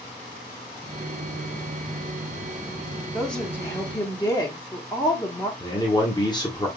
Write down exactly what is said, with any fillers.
Those are to help him dig through all the marks. Anyone be surprised?